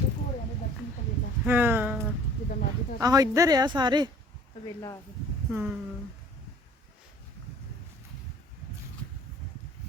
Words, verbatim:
ਹਾਂ ਜਿੱਦਾਂ ਮਰਜ਼ੀ ਕਰ ਆਹ ਇੱਧਰ ਆ ਸਾਰੇ ਵੇਲਾ ਆ ਹੂੰ